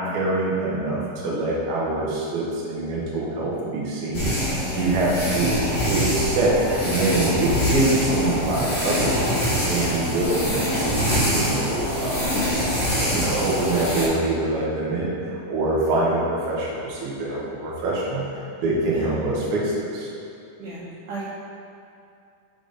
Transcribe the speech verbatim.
caring enough to let our slips in mental health be seen. We have to accept and begin by others and be willing to let them in, or find a professional, seek the help of a professional that can help us fix this. Yeah, I